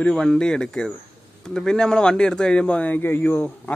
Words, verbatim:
ഒരു വണ്ടി എടുക്കരുത്. പിന്നെ നമ്മൾ വണ്ടി എടുത്തു കഴിയുമ്പോൾ എനിക്ക് അയ്യോ